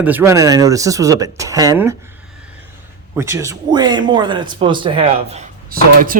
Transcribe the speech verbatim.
this run and I noticed this was up at ten, which is way more than it's supposed to have. So I took